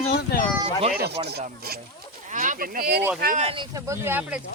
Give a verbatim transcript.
આપણે